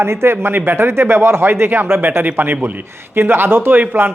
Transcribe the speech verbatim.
পানিতে মানে ব্যাটারিতে ব্যবহার হয় দেখে আমরা ব্যাটারি পানি বলি, কিন্তু আদত এই প্লান্ট